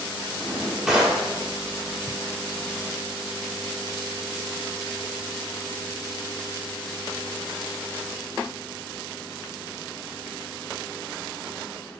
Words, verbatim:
(no speech)